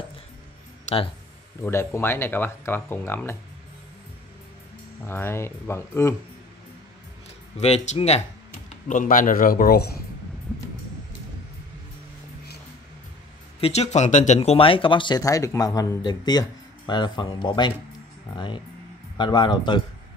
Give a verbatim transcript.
Đây, độ đẹp của máy này các bác, các bác cùng ngắm này. Đấy, bằng ươm V chín nghìn Dolby en rờ Pro. Phía trước phần tên chỉnh của máy các bác sẽ thấy được màn hình đèn tia và là phần bộ ben. Đấy, ba đầu từ.